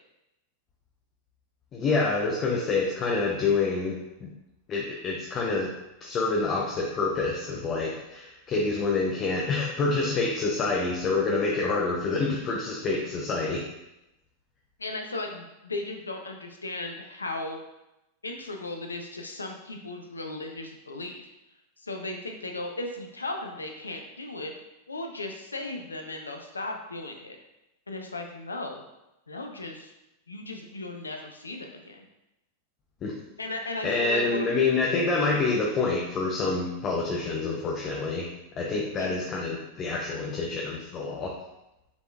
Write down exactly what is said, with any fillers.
Yeah, I was going to say it's kind of doing it, it's kind of serving the opposite purpose of like, okay, these women can't participate in society, so we're going to make it harder for them to participate in society. And I feel like they just don't understand how integral it is to some people's religious belief. So they think they go, if we tell them they can't do it, we'll just save them and they'll stop doing it. And it's like, no, they'll just, you just, you'll never see them again. And I- and I feel And I mean, I think that might be the point for some politicians, unfortunately. I think that is kind of the actual intention of the law.